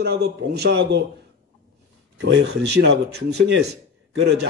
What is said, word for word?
하고 봉사하고 교회 헌신하고 충성해서 그러자